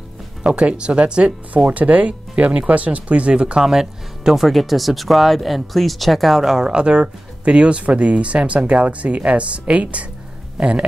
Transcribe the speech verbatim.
Okay, so that's it for today. If you have any questions, please leave a comment. Don't forget to subscribe, and please check out our other videos for the Samsung Galaxy S eight and